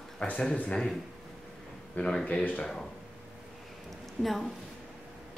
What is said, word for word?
I said his name. We're not engaged, I hope. No.